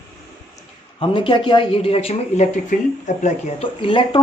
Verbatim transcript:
हमने क्या किया, ये डायरेक्शन में इलेक्ट्रिक फील्ड अप्लाई किया। तो इलेक्ट्रॉन